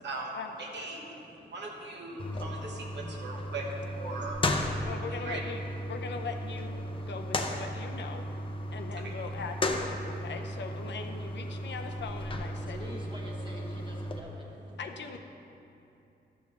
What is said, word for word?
Um, maybe one of you tell me the sequence real quick, or well, we're gonna let you, we're gonna let you go with what you know, and then okay. we'll add. Okay, so Elaine, you reached me on the phone, and I said, "What you say? She doesn't know it." I do.